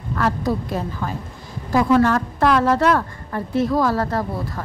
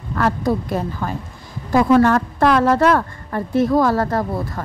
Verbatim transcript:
আত্মজ্ঞান হয়। তখন আত্মা আলাদা আর দেহ আলাদা বোধ হয়।